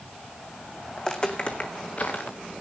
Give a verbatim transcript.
(no speech)